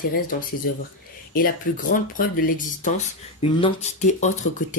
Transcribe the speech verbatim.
Thérèse dans ses œuvres est la plus grande preuve de l'existence d'une entité autre que Thérèse.